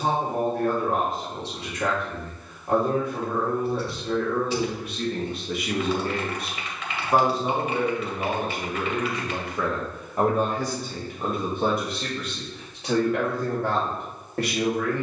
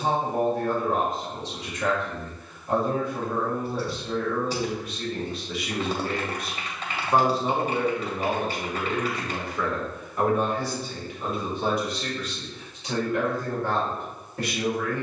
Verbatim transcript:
top of all the other obstacles which attracted me, I learned from her own lips, very early in the proceedings, that she was engaged. If I was not aware of her knowledge and of her energy, my friend, I would not hesitate, under the pledge of secrecy, to tell you everything about it. Is she over any